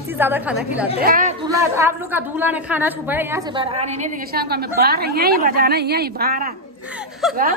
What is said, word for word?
ज्यादा खाना खिलाते हैं। दूल्हा आप लोग का दूल्हा ने खाना छुपाया, यहाँ से बाहर आने नहीं देंगे। शाम को हमें बारह यहीं बजाना, यहीं बारह